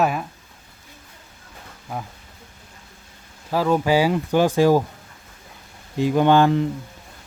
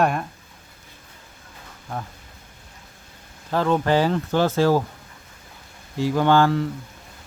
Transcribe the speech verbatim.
ได้ฮะถ้ารวมแผงโซลาร์เซลล์อีกประมาณ